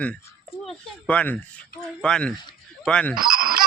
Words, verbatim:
one, one, one.